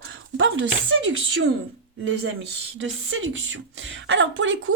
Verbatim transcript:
On parle de séduction, les amis, de séduction. Alors, pour les couples,